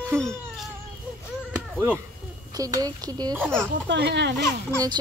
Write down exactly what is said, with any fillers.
Ôi dồi. Chị đứa, chị đứa hả? Cô tay à này.